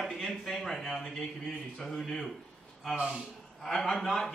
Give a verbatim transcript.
The in thing right now in the gay community, so who knew? Um, I, I'm not